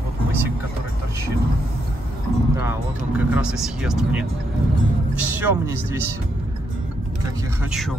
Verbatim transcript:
Вот мысик, который торчит. Да, вот он как раз и съест мне. Все мне здесь, как я хочу.